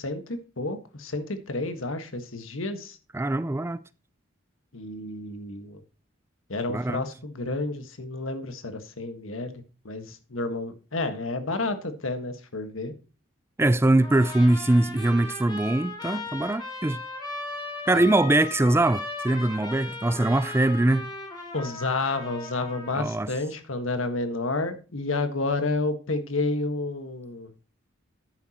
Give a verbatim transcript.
cento e pouco, cento e três, acho, esses dias. Caramba, barato. E era um barato. Frasco grande, assim, não lembro se era cem mililitros, mas normal. É, é barato até, né, se for ver. É, se falando de perfume, sim, se realmente for bom, tá, tá barato mesmo. Cara, e Malbec você usava? Você lembra do Malbec? Nossa, era uma febre, né? Usava, usava bastante Nossa. Quando era menor. E agora eu peguei um,